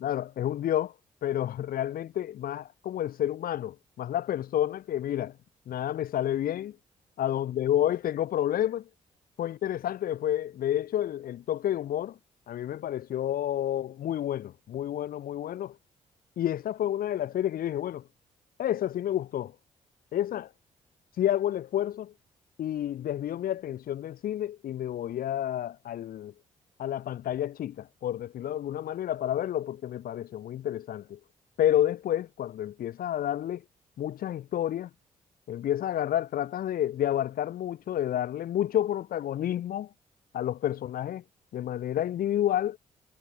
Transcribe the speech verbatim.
Claro, es un Dios, pero realmente más como el ser humano, más la persona que mira, nada me sale bien, a donde voy tengo problemas. Fue interesante, fue, de hecho, el, el toque de humor a mí me pareció muy bueno, muy bueno, muy bueno. Y esa fue una de las series que yo dije, bueno, esa sí me gustó. Esa sí hago el esfuerzo y desvío mi atención del cine y me voy a, al- a la pantalla chica, por decirlo de alguna manera, para verlo, porque me pareció muy interesante. Pero después, cuando empiezas a darle muchas historias, empiezas a agarrar, tratas de, de abarcar mucho, de darle mucho protagonismo a los personajes de manera individual